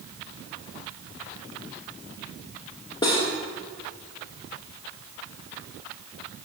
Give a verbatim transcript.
(no speech)